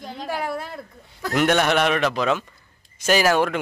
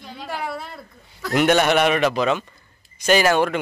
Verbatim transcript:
இந்த அளவு தான் இருக்கு. இந்த அளவில் உருட்ட போகிறோம். சரி நாங்கள் உருட்டு